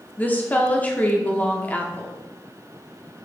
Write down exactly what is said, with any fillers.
This fell a tree belong apple.